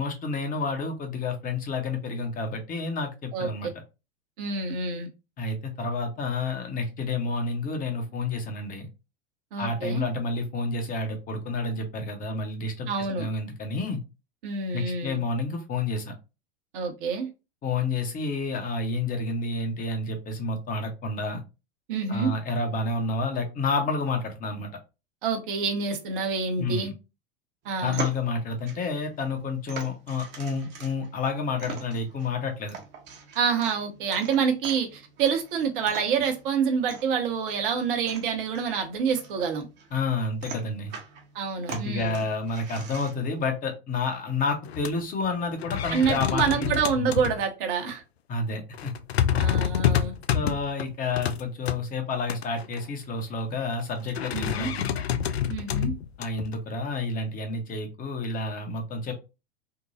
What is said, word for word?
Most నేను వాడు కొద్దిగా ఫ్రెండ్స్ లాగానే పెరిగాం కాబట్టి నాకు ఓకే. చెప్పారనమాట. హ్మ్. హ్మ్. అయితే తర్వాత నెక్స్ట్ డే మార్నింగు నేను ఫోను చేశానండి. ఆ ఓకే. టైంలో అంటే మళ్ళీ ఫోను చేసి ఆడు పడుకున్నాడని చెప్పారు కదా! మళ్ళీ డిస్టర్బ్ అవును. చేస్తున్నాం ఎందుకని హ్మ్. నెక్స్ట్ డే హ్మ్. మార్నింగ్ ఫోను చేశా. ఓకే. ఫోను చేసి ఆహ్, ఏం జరిగింది? ఏంటి? అని చెప్పేసి మొత్తం అడగకుండా హుహు. ఆహ్, "ఏరా బానే ఉన్నావా?" లైక్ నార్మల్‌గా మాట్లాడుతున్నాననమాట. ఓకే. ఏం జేస్తున్నావు? ఏంటి? హ్మ్. ఆ! నార్మల్‌గా మాట్లాడుతుంటే తను కొంచెం ఆహ్, హ్మ్, హ్మ్ అలాగే మాట్లాడుతున్నాడు. ఎక్కువ మాట్లాడట్లేదు. ఆహా! ఓకే. అంటే మనకి తెలుస్తుంది. త వాళ్ళయ్యే రెస్పాన్స్‌ని బట్టి వాళ్ళు ఎలా ఉన్నారు? ఏంటి? అనేది గూడా మనం అర్థం జేసుకోగలం. ఆ! అంతే కదండీ. అవును. కొద్దిగా హ్మ్. మనకర్థమవుతది. బట్ నా నాకు తెలుసు అన్నది కూడా తనకి ఆ అన్నట్టు మనం మాటలకి కూడా చెప్తుంది. ఉండగూడదక్కడ. అదే. ఆ! సో, ఇక కొంచెం సేపు అలాగే స్టార్ట్ చేసి స్లో స్లోగా సబ్జెక్ట్‌లోకెళ్ళిపోయాం. హుహు. హుహు. ఆ! ఎందుకురా ఇలాంటియన్నీ చేయకు ఇలా మొత్తం చెప్